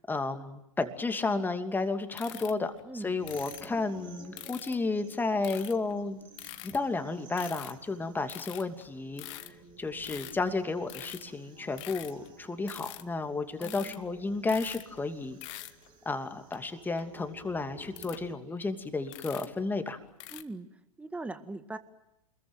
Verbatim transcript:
嗯，本质上呢，应该都是差不多的。所嗯。以我看估计再用一到两个礼拜吧，就能把这些问题就是交接给我的事情全部处理好。那我觉得到时候应该是可以，呃，把时间腾出来去做这种优先级的一个分类吧。嗯，一到两个礼拜。